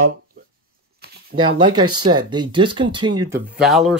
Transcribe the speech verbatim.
Uh, now, like I said, they discontinued the Valor